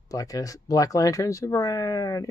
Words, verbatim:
Black Black Lanterns, run!